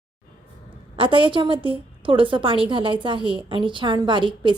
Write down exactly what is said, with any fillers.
आता याच्यामध्ये थोडंसं पाणी घालायचं आहे आणि छान बारीक पेस्ट